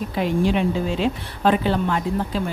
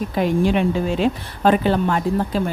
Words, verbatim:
കഴിഞ്ഞു രണ്ടുപേര് അവർക്കുള്ള മരുന്നൊക്കെ